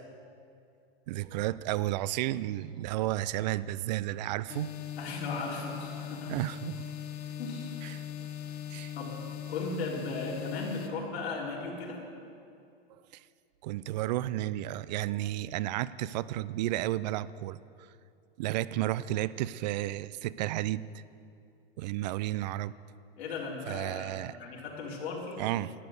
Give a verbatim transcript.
ذكريات او العصير اللي هو شبه البزازة ده، عارفه؟ ايوه عارفه. طب كنت ب- كمان بتروح بقى نادي وكده؟ كنت بروح نادي، اه يعني انا قعدت فترة كبيرة قوي بلعب كورة، لغاية ما رحت لعبت في السكة الحديد والمقاولين العرب. ايه ده ده ف انت يعني خدت مشوار فيهم؟ اه